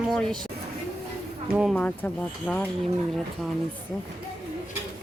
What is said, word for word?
Mor yeşil. Normal tabaklar yirmi lira tanesi.